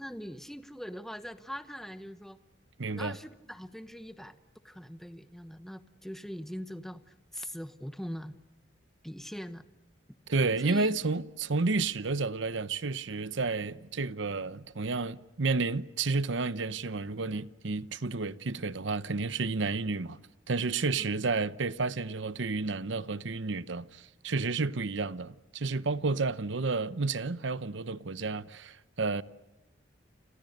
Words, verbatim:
那女性出轨的话，在他看来就是说，那明白。是百分之一百不可能被原谅的，那就是已经走到死胡同了，底线了。对，因为所以，从从历史的角度来讲，确实在这个同样面临，其实同样一件事嘛，如果你你出轨劈腿的话，肯定是一男一女嘛。但是确实在被发现之后，对于男的和对于女的，确实是不一样的。就是包括在很多的，目前还有很多的国家。